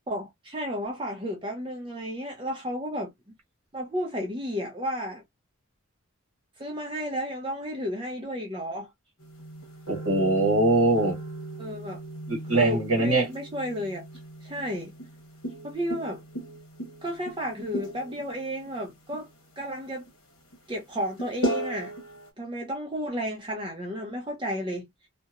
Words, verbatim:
บอกใช่บอกว่าฝากถือแป๊บนึงอะไรเงี้ยแล้วเขาก็แบบมาพูดใส่พี่อะว่าซื้อมาให้แล้วยังต้องให้ถือให้ด้วยอีกเหรอโอ้โหเออแบบแรงเหมือนกันนะเนี่ยไม่ช่วยเลยอ่ะใช่เพราะพี่ก็แบบก็แค่ฝากถือแป๊บเดียวเองแบบก็กำลังจะเก็บของตัวเองอ่ะทำไมต้องพูดแรงขนาดนั้นอ่ะไม่เข้าใจเลย